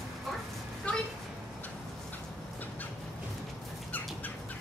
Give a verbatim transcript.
Over. Go eat.